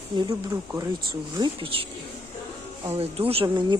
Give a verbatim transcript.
Не люблю корицю в випічці, але дуже мені